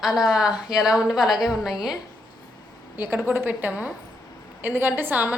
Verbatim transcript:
అలా ఎలా ఉన్నవి అలాగే ఉన్నాయి. ఇక్కడ కూడా పెట్టాము, ఎందుకంటే సామాన్